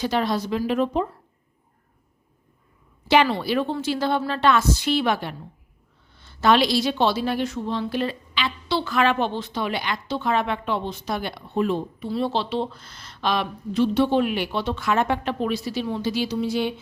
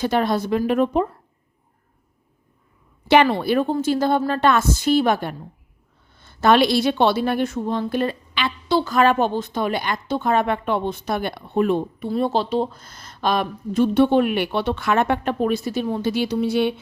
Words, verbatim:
তার হাজব্যান্ডের ওপর? কেন এরকম চিন্তাভাবনাটা আসছেই বা কেন? তাহলে এই যে কদিন আগে শুভ আঙ্কেলের এত খারাপ অবস্থা হলো, এত খারাপ একটা অবস্থা হলো, তুমিও কত যুদ্ধ করলে, কত খারাপ একটা পরিস্থিতির মধ্যে দিয়ে তুমি যে